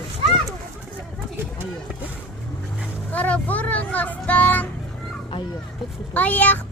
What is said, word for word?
Karaburang astan. Ayak. Ayak.